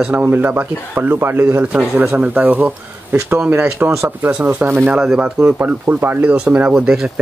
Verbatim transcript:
वो मिल रहा। बाकी पल्लू पाटली दोस्तों ऐसा मिलता है। वो स्टोन बिना स्टोन सब कलेक्शन दोस्तों हमें मिलने वाला। बात करूँ फुल पाटली दोस्तों मैंने आपको देख सकते हैं